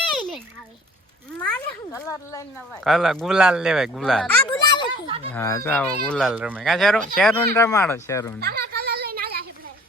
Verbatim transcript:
Colour ગુલાલ લેવાય ગુલાલ. હા તો ગુલાલ રમે. કા શેરું શેરું રમાડો શેરું.